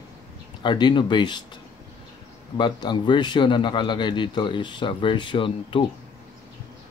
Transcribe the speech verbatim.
Arduino based. But ang version na nakalagay dito is uh, version two.